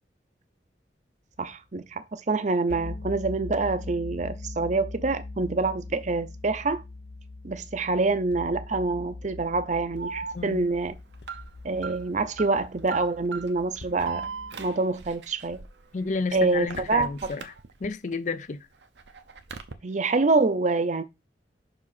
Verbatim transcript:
صح، عندك حق. اصلا احنا لما كنا زمان بقى في ال- في السعوديه وكده كنت بلعب سبا- آه، سباحه. بس حاليا لا، ما كنتش بلعبها، يعني حسيت مم. ان آه، ما عادش في وقت بقى، ولما نزلنا مصر بقى الموضوع مختلف شويه. هي دي اللي نفسي آه، اتعلمها فعلا فبقى بصراحة، نفسي جدا فيها. هي حلوه، ويعني